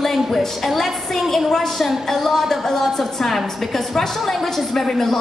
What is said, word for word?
language, and let's sing in Russian a lot of a lot of times, because Russian language is very melodic.